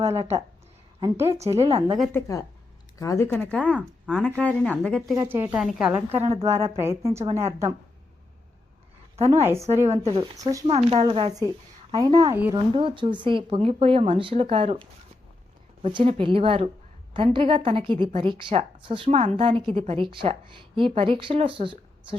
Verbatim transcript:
వాళ్ళట. అంటే చెల్లెలు అందగత్తె కాదు కనుక ఆనకారిని అందగత్తెగా చేయటానికి అలంకరణ ద్వారా ప్రయత్నించమని అర్థం. తను ఐశ్వర్యవంతుడు, సూక్ష్మ అందాల రాశి. అయినా ఈ రెండూ చూసి పొంగిపోయే మనుషులు కారు వచ్చిన పెళ్లివారు. తండ్రిగా తనకి ఇది పరీక్ష, సుష్మ అందానికి ఇది పరీక్ష. ఈ పరీక్షలో సు